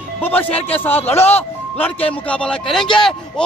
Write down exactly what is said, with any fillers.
बुबा शेर के साथ लड़ो, लड़के मुकाबला करेंगे।